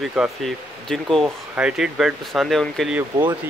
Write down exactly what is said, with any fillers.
भी काफ़ी जिनको हाइटेड बेड पसंद है उनके लिए बहुत ही